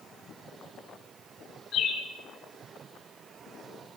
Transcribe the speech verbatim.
(no speech)